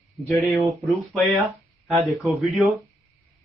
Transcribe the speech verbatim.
ਜਿਹੜੇ ਉਹ ਪ੍ਰੂਫ ਪਏ ਆ। ਇਹ ਦੇਖੋ ਵੀਡੀਓ